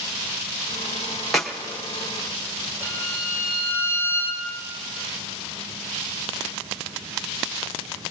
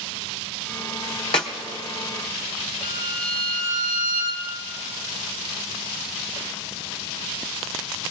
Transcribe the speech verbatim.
(no speech)